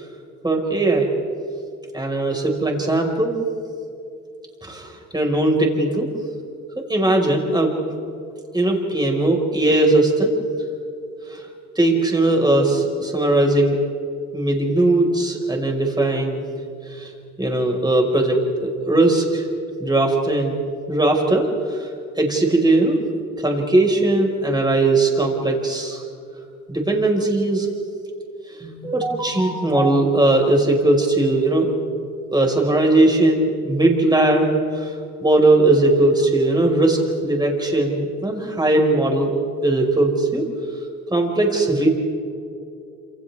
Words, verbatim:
for A I. And a simple example, you know, non-technical. So imagine a you know P M O A I assistant takes you know uh, s- summarizing meeting notes, identifying you know uh, project risk, drafting drafter, executive communication, analyze complex dependencies. What cheap model uh, is equals to you know uh, summarization, mid layer model is equals to you know risk detection, and high end model is equals to complex